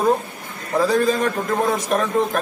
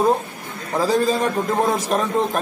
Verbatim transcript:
మరి అదేవిధంగా twenty four hours current